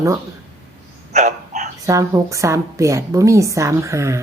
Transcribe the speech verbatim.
เนาะครับสามหกสามแปดบ่มีสามห้า